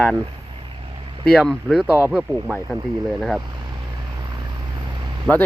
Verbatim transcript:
การเตรียมรื้อตอเพื่อปลูกใหม่ทันทีเลยนะครับ